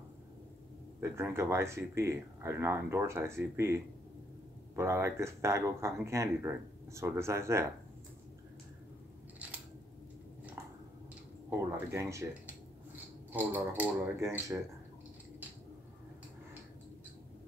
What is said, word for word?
the drink of I C P. I do not endorse I C P, but I like this Faggo cotton candy drink. So besides that, whole lot of gang shit. Whole lot of, whole lot of gang shit.